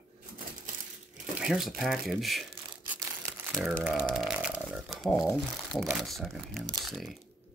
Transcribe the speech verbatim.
here's the package. They're, uh, they're called, hold on a second here, let's see.